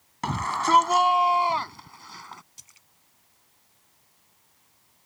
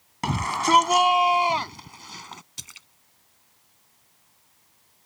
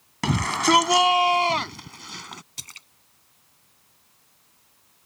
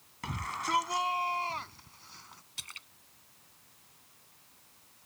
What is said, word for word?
Come on!